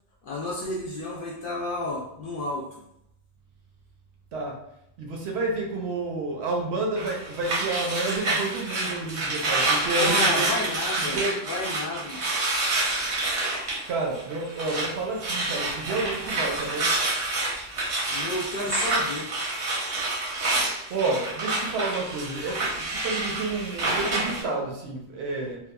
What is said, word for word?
a nossa religião vai estar lá, ó, no alto. Tá. E você vai ver como a Umbanda vai, vai ser a maior religião do mundo, porque a gente vai nada. Cara, eu, eu vou falar assim, cara, que já é muito demais, tá? Eu quero saber. Ó, deixa eu te falar uma coisa. É, você tá me dizendo um resultado, assim, é...